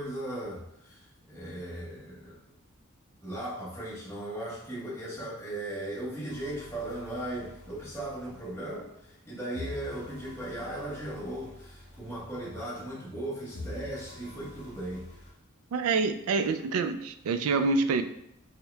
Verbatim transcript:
É, lá pra frente, não. Eu acho que essa, é, eu vi gente falando, ah, eu precisava de um programa, e daí eu pedi pra I A, ela gerou com uma qualidade muito boa, fiz teste e foi tudo bem. É, é, eu tive algumas experiências.